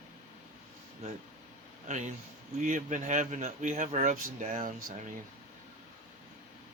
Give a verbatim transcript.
But I mean, we have been having a, we have our ups and downs. I mean,